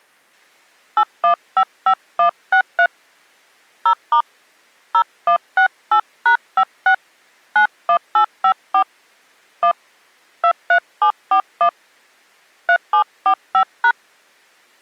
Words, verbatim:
(no speech)